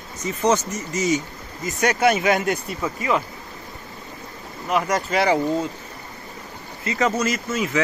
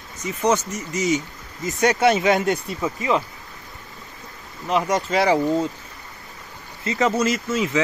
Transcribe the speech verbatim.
Se fosse de, de, de secar inverno desse tipo aqui, ó, o Nordeste era outro. Fica bonito no inverno.